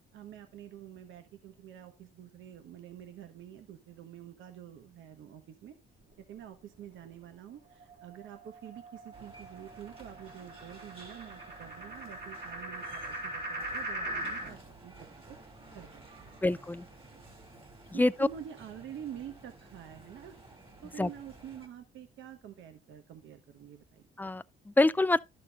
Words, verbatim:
हाँ, मैं अपने रूम में बैठ के क्योंकि मेरा ऑफ़िस दूसरे मतलब मेरे घर में ही है, दूसरे रूम में उनका जो है रू ऑफ़िस में, कहते हैं मैं ऑफ़िस में जाने वाला हूँ। अगर आपको फिर भी किसी चीज़ की ज़रूरत हुई तो आप मुझे बोल दीजिएगा, मैं आपको कर दूँगा। वैसे सारी मेरी प्रॉपर्टी वगैरह है, जो आप नहीं कर सकती सब कुछ कर दूँगी। बिल्कुल। ये तो क्योंकि मुझे ऑलरेडी मिल रखा है, है ना? तो फिर मैं एग्ज़ैक्टली। उसमें वहाँ पे क्या कंपेयर कर कंपेयर करूँगी बताइए? अ, बिल्कुल मत